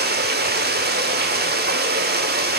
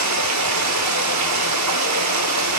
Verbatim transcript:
(no speech)